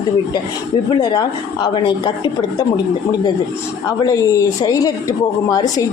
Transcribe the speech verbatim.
விட்ட விபுலரால் அவனை கட்டுப்படுத்த முடிந்த முடிந்தது அவளை செயலற்று போகுமாறு செய்து